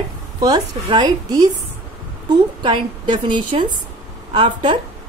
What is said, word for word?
First, write these two kind definitions. After